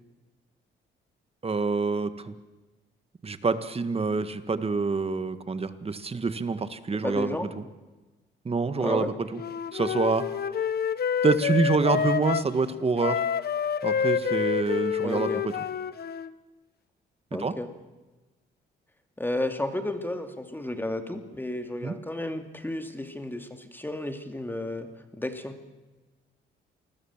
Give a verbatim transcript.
Heu, tout. J'ai pas de film, heu, j'ai pas de comment dire? De style de film en particulier, je Pas de regarde à peu près tout. genre? Non, je Ah regarde à ouais? peu près tout. Que ça soit peut-être celui que je regarde le moins, ça doit être horreur. Après c'est je regarde à peu près tout. OK. Et OK. toi? Heu, je suis un peu comme toi dans le sens où je regarde à tout, mais je regarde Mmh. quand même plus les films de science-fiction, les films, heu, d'action.